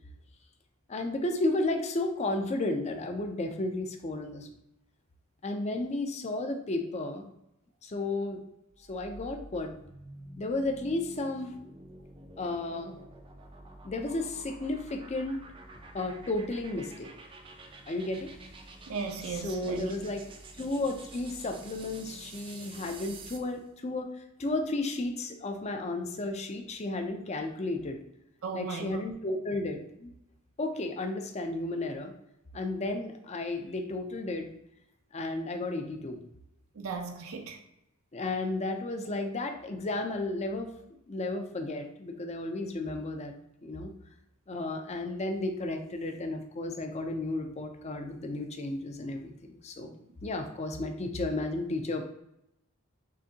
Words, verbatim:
And because we were like so confident that I would definitely score on this. And when we saw the paper, so so I got what? There was at least some uh, there was a significant uh, totaling mistake. Are you getting? Yes, yes, So there was very. like two or three supplements she hadn't two or two or two or three sheets of my answer sheet she hadn't calculated, Oh like my she God. hadn't totaled it. Okay, understand human error. And then I they totaled it, and I got eighty-two. That's great. And that was like that exam I'll never never forget, because I always remember that, you know. Uh, and then they corrected it, and of course I got a new report card with the new changes and everything. So yeah, of course my teacher, imagine teacher